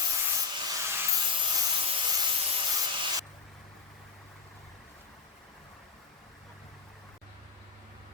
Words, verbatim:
(no speech)